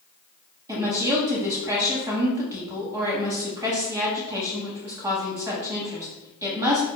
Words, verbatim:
It must yield to this pressure from the people, or it must suppress the agitation which was causing such interest. It must